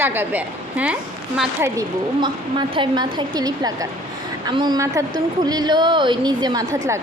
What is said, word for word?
লাগাবে হ্যাঁ মাথায় দিব মাথায় মাথায় ক্লিপ লাগান আমার মাথার তুন খুলিল নিজে মাথাত লাগ